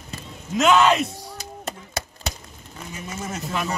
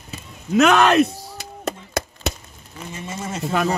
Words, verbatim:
Nice!